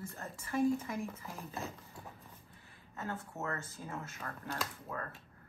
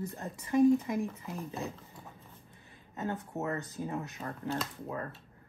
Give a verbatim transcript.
Use a tiny, tiny, tiny bit. And of course, you know, a sharpener for